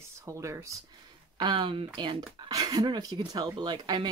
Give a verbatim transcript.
holders. Um, and I don't know if you can tell, but like I made